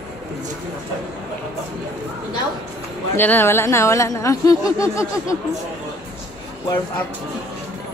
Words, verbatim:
Diyan na, wala na, wala na. Warm up.